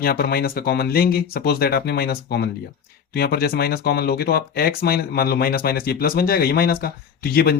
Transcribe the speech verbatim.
यहाँ पर माइनस का कॉमन लेंगे, सपोज दैट आपने माइनस का कॉमन लिया, तो यहाँ पर जैसे माइनस कॉमन लोगे तो आप x माइनस, मान लो माइनस माइनस ये प्लस बन जाएगा, ये माइनस का, तो ये बन